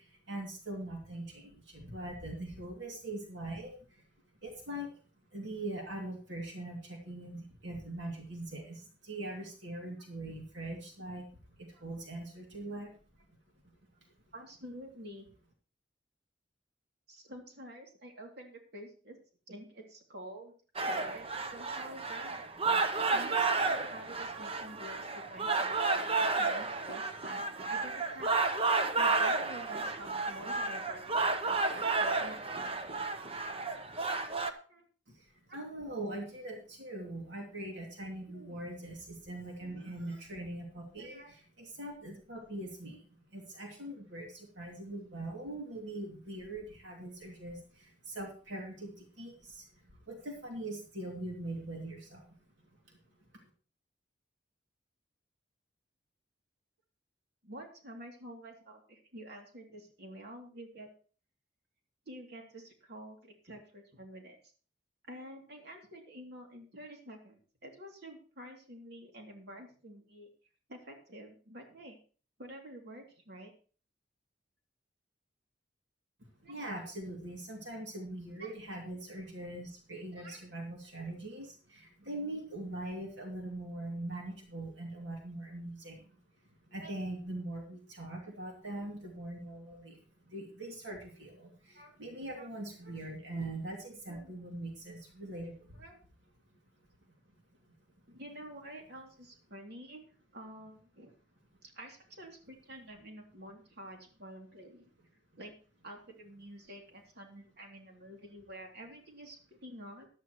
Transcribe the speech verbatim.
and still nothing changed. But the Hulk stays alive. It's like the adult version of checking if the magic exists. Do you ever stare into a fridge like it holds answers to life? Absolutely. Sometimes I open the fridge just to think it's cold, but it's somehow dry. Maybe the habit of making deals with myself makes me feel that I don't have to remind myself more than ever that I need control. Oh, I do that too. I create a tiny rewards system like I'm in training a puppy, except the puppy is me. It's actually works surprisingly well. Maybe weird habits or just self-parenting techniques. What's the funniest deal you've made with yourself? One time I told myself if you answer this email, you get you get to scroll TikTok for ten minutes. And I answered the email in thirty seconds. It was surprisingly and embarrassingly effective. But hey, whatever works, right? Yeah, absolutely. Sometimes weird habits are just creative survival strategies. They make life a little more manageable and a lot more amusing. I think the more we talk about them, the more normal they, they, they start to feel. Maybe everyone's weird, and that's exactly what makes us relatable. You know what else is funny? Um, I sometimes pretend I'm in a montage while I'm cleaning. Like, I'll put the music and suddenly I'm in a movie where everything is spinning on.